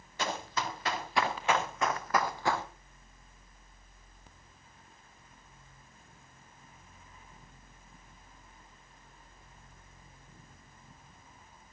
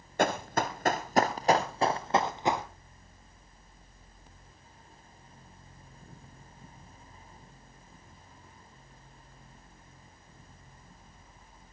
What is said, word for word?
(no speech)